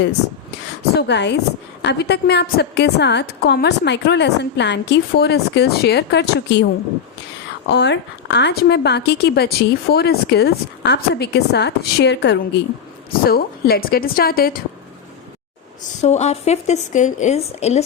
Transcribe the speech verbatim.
So guys, अभी तक मैं आप सबके साथ कॉमर्स माइक्रो लेसन प्लान की फोर स्किल्स शेयर कर चुकी हूँ और आज मैं बाकी की बची फोर स्किल्स आप सभी के साथ शेयर करूँगी। So let's get started. So our fifth skill is